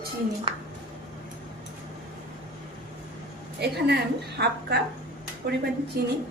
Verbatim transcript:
চিনি, এখানে আমি হাফ কাপ পরিমাণ চিনি